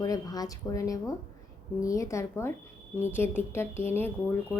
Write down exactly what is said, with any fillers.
করে ভাঁজ করে নেব, নিয়ে তারপর নিচের দিকটা টেনে গোল করে